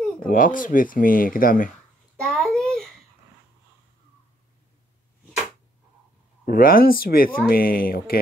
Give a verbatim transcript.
walks with me. 그 다음에 Daddy runs with me. 오케이.